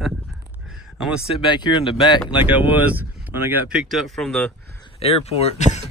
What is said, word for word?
I'm gonna sit back here in the back like I was when I got picked up from the airport.